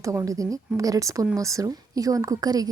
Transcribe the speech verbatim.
ತೊಗೊಂಡಿದ್ದೀನಿ ಎರಡು ಸ್ಪೂನ್ ಮೊಸರು. ಈಗ ಒಂದು ಕುಕ್ಕರಿಗೆ